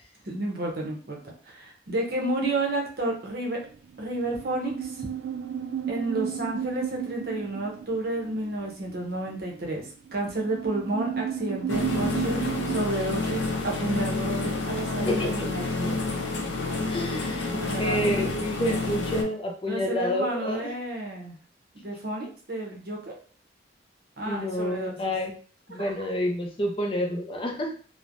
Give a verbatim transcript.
No importa, no importa. De que murió el actor River, River Phoenix en Los Ángeles el treinta y uno de octubre de mil novecientos noventa y tres. Cáncer de pulmón, accidente de coche, sobredosis, apuñalado. Eh, se escucha apuñalado. ¿No de, de Phoenix, del Joker? Ah, no, sobredosis. Ay, bueno, debimos suponerlo.